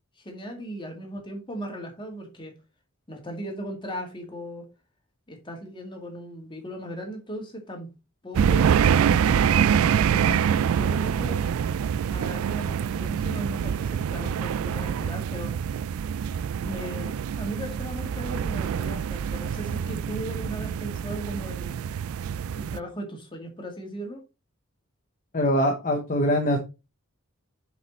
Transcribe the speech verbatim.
genial y al mismo tiempo más relajado porque no estás lidiando con tráfico, estás lidiando con un vehículo más grande, entonces tampoco... A mí personalmente no sé si es que tú alguna vez has pensado como el, el trabajo de tus sueños, por así decirlo. Pero a- auto grande,